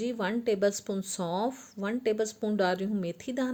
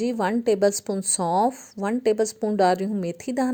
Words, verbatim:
जी one table spoon सौंफ, one table spoon डाल रही हूँ मेथी दाना,